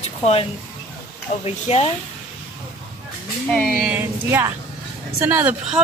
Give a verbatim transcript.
corn over here, and yeah, so now the problem